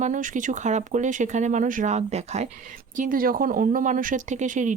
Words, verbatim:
মানুষ কিছু খারাপ করলে সেখানে মানুষ রাগ দেখায়, কিন্তু যখন অন্য মানুষের থেকে সে